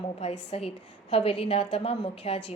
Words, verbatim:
મોભાઈ સહિત હવેલીના તમામ મુખ્યાજીઓ